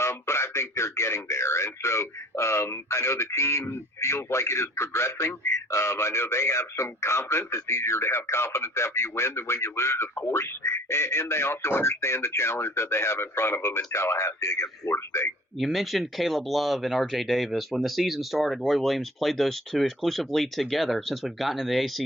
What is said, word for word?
Um, but I think they're getting there. And so um, I know the team feels like it is progressing. Um, I know they have some confidence. It's easier to have confidence after you win than when you lose, of course. And, and they also understand the challenge that they have in front of them in Tallahassee against Florida State. You mentioned Caleb Love and R J Davis. When the season started, Roy Williams played those two exclusively together. Since we've gotten in the A C